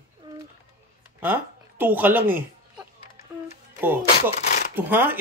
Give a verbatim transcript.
Ha? Two ka lang eh. Oh, ito. Ito ha?